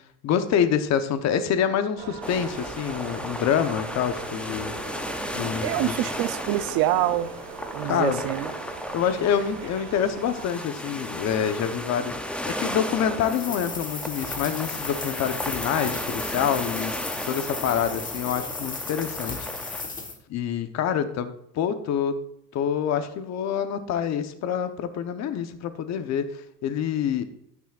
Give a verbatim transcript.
Gostei desse assunto. É, seria mais um suspense, assim, um, um drama e tal. Que, É um um- suspense policial, vamos dizer Ah, assim, né? eu acho que eu, me- eu me interesso bastante, assim, é, já vi vários. É que documentários não entram muito nisso, mas nesses documentários criminais, policial e toda essa parada, assim, eu acho muito interessante. E, cara, tá, pô, tô, tô, acho que vou anotar esse pra, pra pôr na minha lista pra poder ver. Ele.